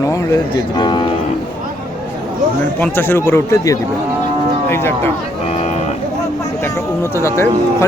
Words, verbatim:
হলে দিয়ে দিবে, মানে পঞ্চাশের উপরে উঠলে দিয়ে দিবে। এই যে একটা এটা একটা উন্নত জাতের